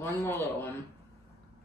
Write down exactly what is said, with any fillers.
One more little one.